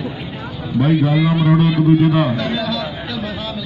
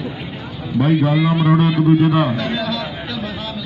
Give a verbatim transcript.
भाई गल ना मरोड़ो एक दूजे का।